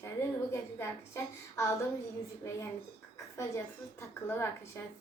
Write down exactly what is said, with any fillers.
Bu gerçekten arkadaşlar aldığım yüzükler yani kısacası takılar arkadaşlar.